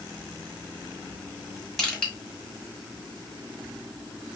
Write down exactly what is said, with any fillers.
(no speech)